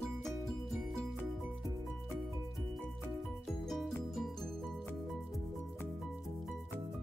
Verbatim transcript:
(no speech)